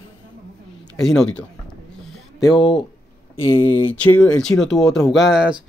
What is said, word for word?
Es inaudito. Teo, eh, el chino tuvo otras jugadas,